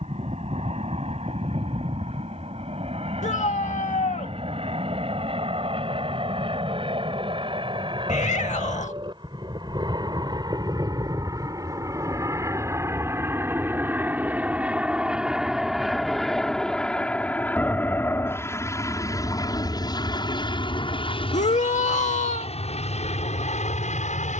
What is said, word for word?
(no speech)